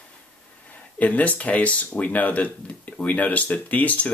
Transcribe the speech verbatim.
In this case, we know that we notice that these two